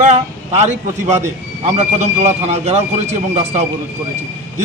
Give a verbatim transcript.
তারই প্রতিবাদে আমরা কদমতলা থানা ঘেরাও করেছি এবং রাস্তা অবরোধ করেছি।